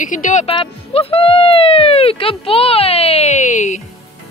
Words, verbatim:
You can do it, bub. Woohoo! Good boy!